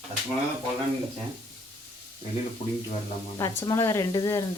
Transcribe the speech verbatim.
பச்சை மிளகா தான் போடலான்னு நினச்சேன், வெளியில் பிடிங்கிட்டு வரலாமா? பச்சை மிளகா ரெண்டு தான் இருந்தது.